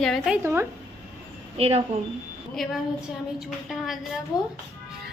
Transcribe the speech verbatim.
যাবে তাই তোমার এরকম। এবার হচ্ছে আমি চুলটা আঁচড়াবো।